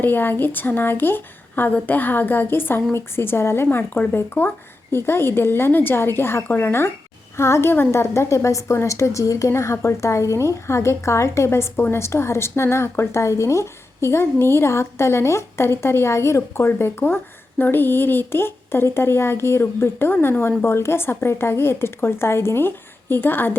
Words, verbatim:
ಸರಿಯಾಗಿ ಚೆನ್ನಾಗಿ ಆಗುತ್ತೆ. ಹಾಗಾಗಿ ಸಣ್ಣ ಮಿಕ್ಸಿ ಜಾರಲ್ಲೇ ಮಾಡ್ಕೊಳ್ಬೇಕು. ಈಗ ಇದೆಲ್ಲನೂ ಜಾರಿಗೆ ಹಾಕೊಳ್ಳೋಣ. ಹಾಗೆ ಒಂದು ಅರ್ಧ ಟೇಬಲ್ ಸ್ಪೂನಷ್ಟು ಜೀರಿಗೆನ ಹಾಕ್ಕೊಳ್ತಾ ಇದ್ದೀನಿ. ಹಾಗೆ ಕಾಲು ಟೇಬಲ್ ಸ್ಪೂನಷ್ಟು ಅರಿಶಿನ ಹಾಕ್ಕೊಳ್ತಾ ಇದ್ದೀನಿ. ಈಗ ನೀರು ಹಾಕ್ದಲೇ ತರಿ ತರಿಯಾಗಿ ರುಬ್ಕೊಳ್ಬೇಕು. ನೋಡಿ, ಈ ರೀತಿ ತರಿ ತರಿಯಾಗಿ ರುಬ್ಬಿಟ್ಟು ನಾನು ಒಂದು ಬೌಲ್ಗೆ ಸಪ್ರೇಟಾಗಿ ಎತ್ತಿಟ್ಕೊಳ್ತಾ ಇದ್ದೀನಿ. ಈಗ ಅದೇ